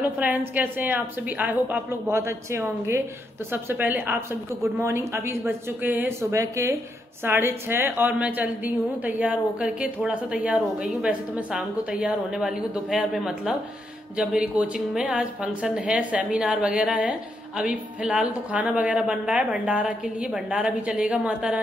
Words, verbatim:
Hello friends, कैसे हैं आप सभी। आई होप आप लोग बहुत अच्छे होंगे। तो सबसे पहले आप सभी को गुड मॉर्निंग। अभी बज चुके हैं सुबह के साढ़े छः और मैं चल दी हूँ तैयार होकर के। थोड़ा सा तैयार हो गई हूँ, वैसे तो मैं शाम को तैयार होने वाली हूँ, दोपहर में मतलब जब मेरी कोचिंग में आज फंक्शन है, सेमिनार वगैरह है। अभी फिलहाल तो खाना वगैरह बन रहा है भंडारा के लिए, भंडारा भी चलेगा माता रानी